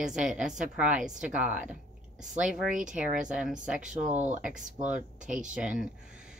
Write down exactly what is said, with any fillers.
Is it a surprise to God? Slavery, terrorism, sexual exploitation,